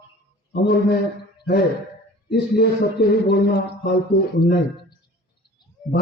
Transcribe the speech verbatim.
अमल में है, इसलिए सत्य ही बोलना, फालतू नहीं।